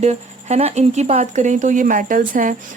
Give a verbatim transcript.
है ना, इनकी बात करें तो ये मेटल्स हैं,